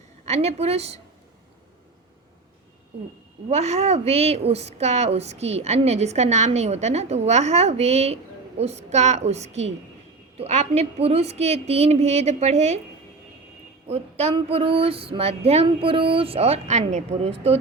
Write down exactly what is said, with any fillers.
अन्य पुरुष वह वे उसका उसकी, अन्य जिसका नाम नहीं होता ना, तो वह वे उसका उसकी। तो आपने पुरुष के तीन भेद पढ़े, उत्तम पुरुष, मध्यम पुरुष और अन्य पुरुष। तो